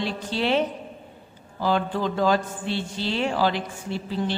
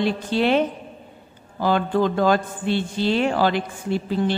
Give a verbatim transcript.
लिखिए और दो डॉट्स दीजिए और एक स्लीपिंग